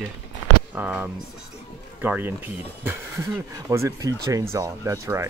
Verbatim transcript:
um, Guardian Pede. Was it Pede Chainsaw? That's right.